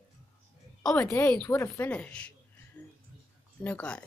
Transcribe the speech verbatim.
Oh my days, what a finish. No guys.